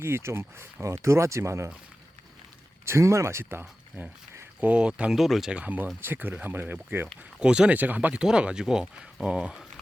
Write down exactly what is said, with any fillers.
이 좀 어, 덜하지만은 정말 맛있다. 예. 그 당도를 제가 한번 체크를 한번 해볼게요. 그 전에 제가 한 바퀴 돌아가지고 어.